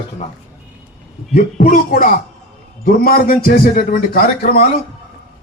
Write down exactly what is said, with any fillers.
ఎప్పుడూ కూడా దుర్మార్గం చేసేటటువంటి కార్యక్రమాలు